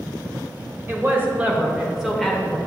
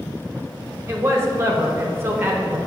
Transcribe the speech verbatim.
It was clever and so adequate.